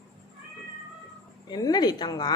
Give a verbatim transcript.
என்னடி தங்கம்?